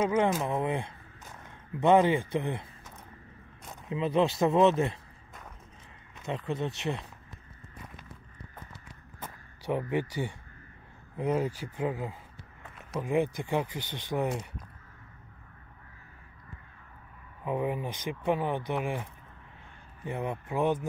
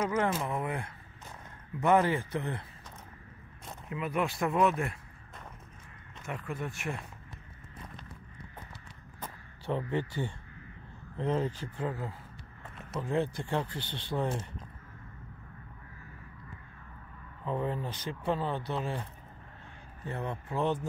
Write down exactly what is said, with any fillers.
Problema, ovo je barje, to je, ima dosta vode, tako da će to biti veliki problem. Pogledajte kakvi su slojevi. Ovo je nasipano, a dole je ova plodna.